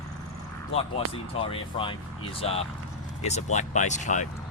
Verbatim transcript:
Likewise, the entire airframe is uh, is a black base coat.